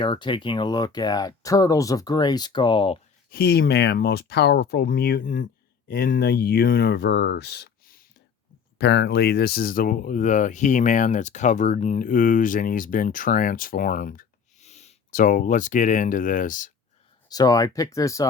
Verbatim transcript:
are taking a look at Turtles of Grayskull, He-Man, most powerful mutant in the universe. Apparently, this is the, the He-Man that's covered in ooze and he's been transformed. So let's get into this. So I picked this up.